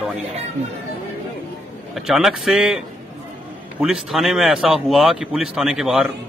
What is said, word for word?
अचानक से पुलिस थाने में ऐसा हुआ कि पुलिस थाने के बाहर